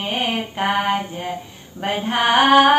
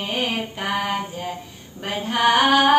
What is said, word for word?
काज बढ़ा